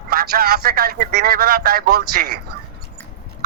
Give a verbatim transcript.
বাসা আছে কালকে দিনের বেলা, তাই বলছি।